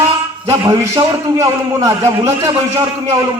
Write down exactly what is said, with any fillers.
ज्या भविष्यावर तुम्ही अवलंबून आहात, ज्या मुलाच्या भविष्यावर तुम्ही अवलंबून